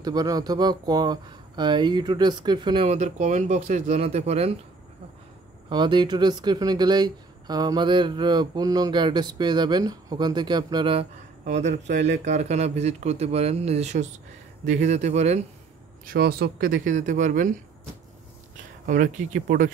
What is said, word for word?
করতে পারেন অথবা ইউটিউব ডেসক্রিপশনে আমাদের কমেন্ট বক্সে জানাতে পারেন। আমাদের ইউটিউব ডেসক্রিপশনে গেলেই আমাদের পূর্ণাঙ্গ অ্যাড্রেস পেয়ে যাবেন। ওখান থেকে আপনারা আমাদের চাইলে কারখানা ভিজিট করতে পারেন, নিজস্ব দেখে যেতে পারেন, স্বচক্ষে দেখে যেতে পারবেন আমরা কি কি প্রোডাক্ট